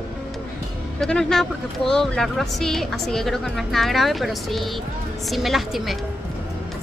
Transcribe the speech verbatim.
Creo que no es nada porque puedo doblarlo así, así que creo que no es nada grave, pero sí, sí me lastimé.